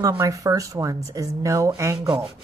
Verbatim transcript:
On my first ones is no angle.